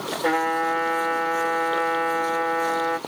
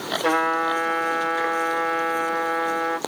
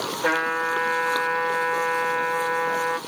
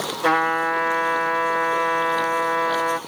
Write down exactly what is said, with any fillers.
(no speech)